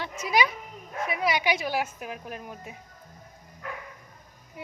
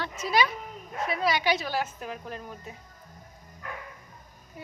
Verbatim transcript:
আসছি না, সেগুলো একাই চলে আসতে এবার কোলের মধ্যে।